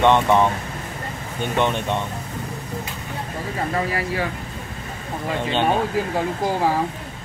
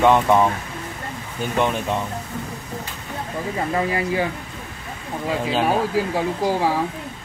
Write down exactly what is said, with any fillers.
Con còn. Nên con này còn. Có cái giảm đau nhanh chưa? Hoặc là chảy máu tiêm gluco vào.